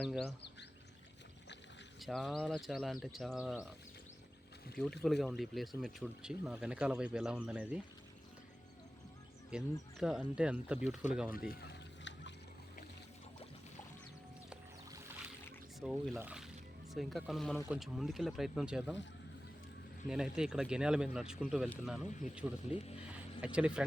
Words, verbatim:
చాలా చాలా అంటే చాలా బ్యూటిఫుల్గా ఉంది ఈ ప్లేస్. మీరు చూడొచ్చు నా వెనకాల వైపు ఎలా ఉందనేది, ఎంత అంటే అంత బ్యూటిఫుల్గా ఉంది. సో ఇలా సో ఇంకా మనం కొంచెం ముందుకెళ్ళే ప్రయత్నం చేద్దాం. నేనైతే ఇక్కడ గెనాల మీద నడుచుకుంటూ వెళ్తున్నాను, మీరు చూడండి. Actually friend